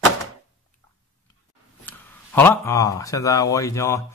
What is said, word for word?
好了啊，现在我已经